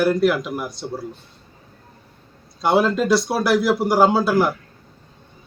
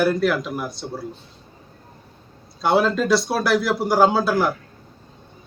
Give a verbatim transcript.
Guarantee అంటున్నారు చివరిలో. కావాలంటే డిస్కౌంట్ ఐవీఎఫ్ ఉందో రమ్మంటున్నారు.